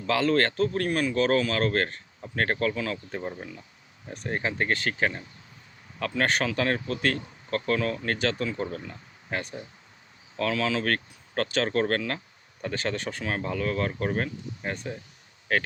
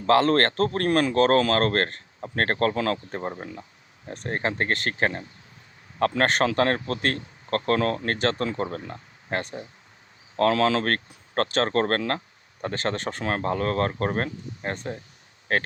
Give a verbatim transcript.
বালু এত পরিমাণ গরম আরবের, আপনি এটা কল্পনাও করতে পারবেন না। আচ্ছা, এখান থেকে শিক্ষা নেন, আপনার সন্তানের প্রতি কখনো নির্যাতন করবেন না, হ্যাঁ স্যার, অমানবিক টর্চার করবেন না, তাদের সাথে সবসময় ভালো ব্যবহার করবেন, হ্যাঁ স্যার।